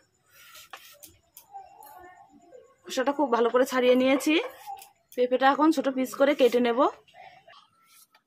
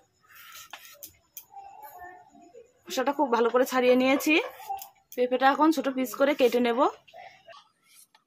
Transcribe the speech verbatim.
খোসাটা খুব ভালো করে ছাড়িয়ে নিয়েছি। পেঁপেটা এখন ছোট পিস করে কেটে নেব।